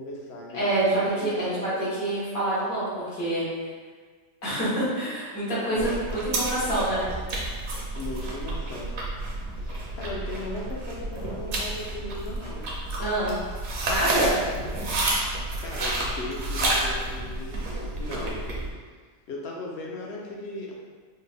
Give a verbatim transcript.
É, a gente vai ter que a gente vai ter que falar de novo, porque muita coisa, muita informação, né? Informação. Cara, eu tenho uma pessoa que tá falando que não é ah.